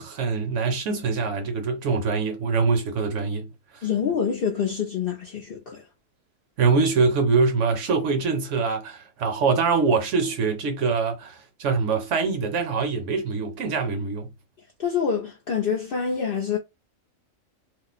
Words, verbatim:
很难生存下来。这个专这种专业，我人文学科的专业，人文学科是指哪些学科呀？人文学科，比如什么社会政策啊，然后当然我是学这个叫什么翻译的，但是好像也没什么用，更加没什么用。但是我感觉翻译还是